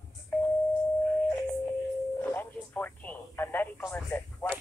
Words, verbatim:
Engine fourteen, a medical assist one